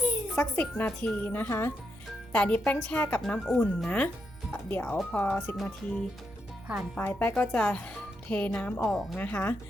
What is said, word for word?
สักสิบนาทีนะคะแต่อันนี้แป้งแช่กับน้ำอุ่นนะเดี๋ยวพอสิบนาทีผ่านไปแป้งก็จะเทน้ำออกนะคะ